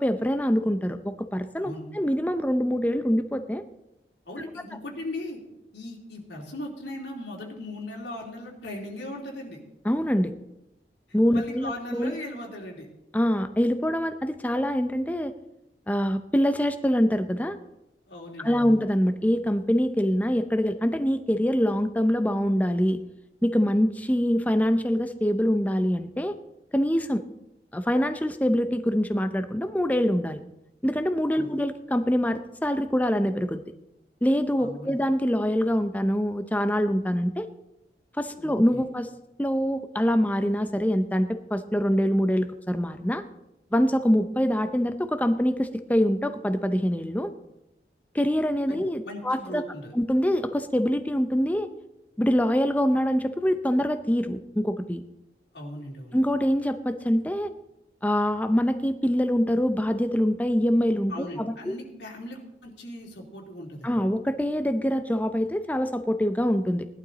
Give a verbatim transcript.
ఎవరైనా అనుకుంటారు. ఒక పర్సన్ అవును. వస్తే మినిమమ్ రెండు మూడేళ్ళు ఉండిపోతే అవునండి. తర్వాత ఇంకోటండి ఈ ఈ పర్సనొచ్చినైనా మొదటి మూడు నెల్లో, ఆరు నెల్లో ట్రైనింగే ఉంటదండి. అవునండి. మూడు మళ్ళీ ఇంకో ఆరు నెలల్లో నెలలప్పుడు ఎళ్ళిపోతాడండి. ఆ! ఎళ్ళిపోవడం అది అది చాలా ఏంటంటే ఆహ్, పిల్ల చేష్టలంటారు కదా! అవునండి. అలా ఉంటదనమాట. ఏ కంపెనీకెళ్ళినా, ఎక్కడికెళ్ళినా అంటే నీ కెరియర్ లాంగ్ టర్మ్‌లో బావుండాలి. నీకు మంచి ఫైనాన్షియల్‌గా స్టేబుల్ ఉండాలి అంటే కనీసం ఆహ్, ఫైనాన్షియల్ స్టెబిలిటీ గురించి మాట్లాడుకుంటే మూడేళ్లుండాలి. ఎందుకంటే మూడేళ్ళు, అవును. మూడేళ్ళకి కంపెనీ మారితే సాలరీ కూడా అలానే పెరుగుద్ది. లేదు ఒకటే అవునండి. దానికి లాయల్‌గా ఉంటాను, చానాళ్లుంటానంటే ఫస్ట్‌లో ఓకే. నువ్వు ఫస్ట్‌లో అలా మారినా సరే ఎంతంటే ఫస్ట్‌లో రెండేళ్ళు, మూడేళ్ళకి ఒకసారి మారినా వన్స్ ఒక ముప్పై దాటిన తర్వాత ఒక కంపెనీకి స్టిక్ అయ్యుంటే ఒక పది పదిహేనేళ్ళు కెరియర్ అనేది మం మంచి ఫాస్ట్‌గా గ్రోత్ ఉంటది. ఉంటుంది. ఒక స్టెబిలిటీ ఉంటుంది. వీడు లాయల్‌గా ఉన్నాడని చెప్పి వీడు తొందరగా తీయరు ఇంకొకటి. అవునండి. అవునండి. ఇంకోటేం చెప్పొచ్చంటే ఆహ్, మనకి పిల్లలుంటారు, బాధ్యతలుంటాయి, ఈఎంఐలుంటాయి అవునండి. కాబట్టి అన్ని ఫ్యామిలీకి మంచి సపోర్ట్‌గా ఆ! ఉంటదండి. ఒకటే దగ్గర జాబ్ అయితే చాలా సపోర్టివ్‌గా ఉంటుంది.